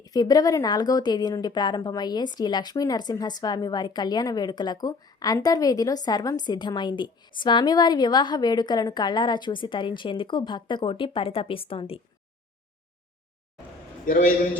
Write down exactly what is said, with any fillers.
ఫిబ్రవరి నాలుగవ తేదీ నుండి ప్రారంభమయ్యే శ్రీ లక్ష్మీ నరసింహస్వామి వారి కళ్యాణ వేడుకలకు అంతర్వేదిలో సర్వం సిద్ధమైంది. స్వామివారి వివాహ వేడుకలను కళ్లారా చూసి తరించేందుకు భక్తకోటి పరితపిస్తోంది. ఇరవై ఐదు నుంచి